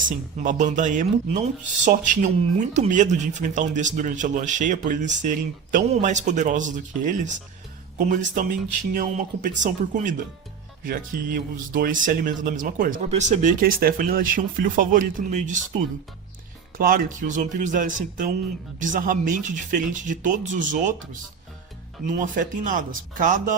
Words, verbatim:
assim, uma banda emo, não só tinham muito medo de enfrentar um desses durante a lua cheia, por eles serem tão ou mais poderosos do que eles, como eles também tinham uma competição por comida, já que os dois se alimentam da mesma coisa. Dá pra perceber que a Stephanie ela tinha um filho favorito no meio disso tudo. Claro que os vampiros dela assim, tão bizarramente diferentes de todos os outros, não afetam em nada. Cada